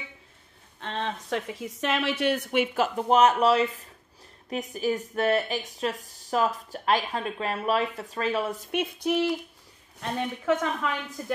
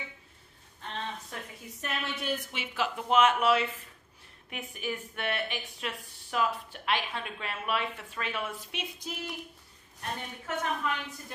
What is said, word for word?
Uh, so for his sandwiches, we've got the white loaf. This is the extra soft eight hundred gram loaf for three dollars fifty. And then because I'm home today,